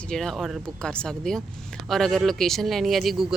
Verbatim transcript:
ਜਿਹੜਾ order book ਕਰ ਸਕਦੇ ਹੋ। ਔਰ ਅਗਰ ਲੋਕੇਸ਼ਨ ਲੈਣੀ ਹੈ ਜੀ ਗੂਗਲ